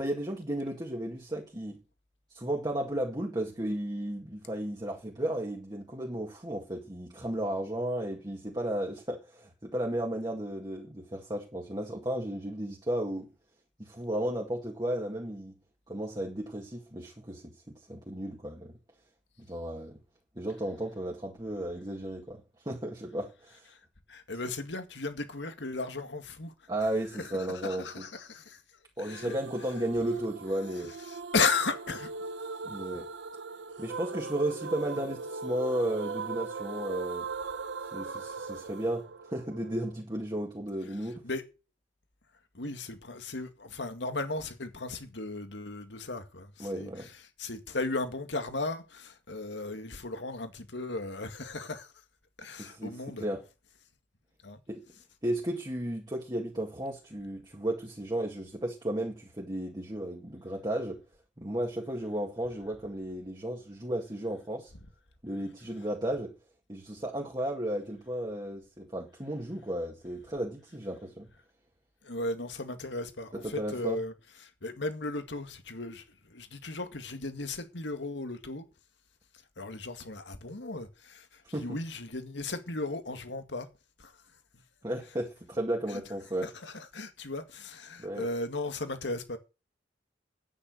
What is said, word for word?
Il y a des gens qui gagnent au loto, j'avais lu ça, qui souvent perdent un peu la boule parce que ils- enfin, ils- ça leur fait peur et ils deviennent complètement fous en fait. Ils crament leur argent et puis c'est pas la, c'est pas la meilleure manière de, de- de faire ça, je pense. Il y en a certains, j'ai j'ai lu des histoires où ils font vraiment n'importe quoi, il y en a même, ils commencent à être dépressifs, mais je trouve que c'est c'est- c'est un peu nul quoi. Genre, euh, les gens de temps en temps peuvent être un peu euh, exagérés quoi. Je sais pas. Eh ben c'est bien, tu viens de découvrir que l'argent rend fou. Ah oui, c'est ça, l'argent en fou. Bon, je serais quand même content de gagner au loto, tu vois, mais. Mais, ouais. Mais je pense que je ferais aussi pas mal d'investissements, euh, de donations. Euh, c'est- c'est- ce serait bien d'aider un petit peu les gens autour de, de nous. Mais oui, c'est le prin- c'est enfin normalement c'est le principe de, de, de ça quoi. Ouais, C'est voilà. c'est t'as eu un bon karma, euh, il faut le rendre un petit peu euh, C'est au c'est- c'est monde. clair. Hein. Et, et est-ce que tu, toi qui habites en France, tu, tu vois tous ces gens, et je sais pas si toi-même tu fais des, des jeux de grattage. Moi, à chaque fois que je vois en France, je vois comme les, les gens jouent à ces jeux en France, le- les petits jeux de grattage, et je trouve ça incroyable à quel point euh, c'est, enfin, tout le monde joue, quoi. C'est très addictif, j'ai l'impression. Ouais, non, ça m'intéresse pas. Ça En fait, t'intéresse pas? euh, mais même le loto, si tu veux, je, je dis toujours que j'ai gagné sept mille euros au loto. Alors les gens sont là, ah bon? Je dis oui, j'ai gagné sept mille euros en jouant pas. Ouais, c'est très bien comme réponse, ouais. Tu vois? Ouais. Euh, non, ça m'intéresse pas.